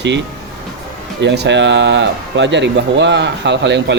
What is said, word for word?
Yang saya pelajari bahwa hal-hal yang paling